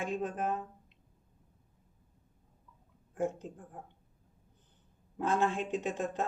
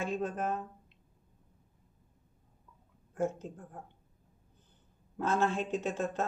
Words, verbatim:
खाली बघा, करते बघा. मान आहे तिथे आता